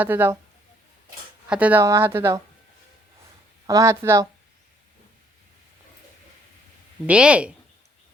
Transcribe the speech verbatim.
হাতে দাও, হাতে দাও, আমার হাতে দাও, আমার হাতে দাও, দে।